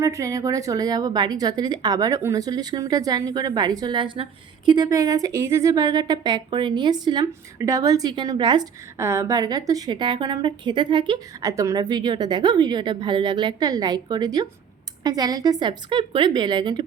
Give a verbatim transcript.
আমরা ট্রেনে করে চলে যাব বাড়ি। যথারীতি আবারও উনচল্লিশ কিলোমিটার জার্নি করে বাড়ি চলে আসলাম। খিদে পেয়ে গেছে। এই যে যে বার্গারটা প্যাক করে নিয়ে এসেছিলাম ডাবল চিকেন ব্রাস্ট বার্গার, তো সেটা এখন আমরা খেতে থাকি। আর তোমরা ভিডিওটা দেখো, ভিডিওটা ভালো লাগলে একটা লাইক করে দিও আর চ্যানেলটা সাবস্ক্রাইব করে বেল আইকনটি